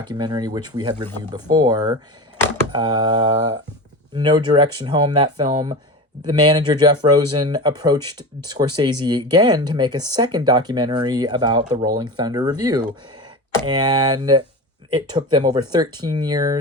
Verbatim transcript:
documentary, which we had reviewed before. Uh, No Direction Home, that film. The manager, Jeff Rosen, approached Scorsese again to make a second documentary about the Rolling Thunder Revue. And it took them over thirteen years